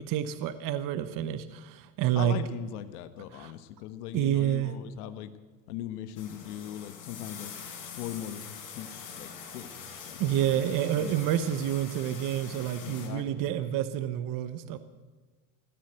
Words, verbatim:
it takes forever to finish. And like, I like games like that though, honestly, because like you, yeah. know, you always have like a new mission to do. Like sometimes like story mode is like cool. Yeah, it immerses you into the game, so like you exactly. really get invested in the world and stuff.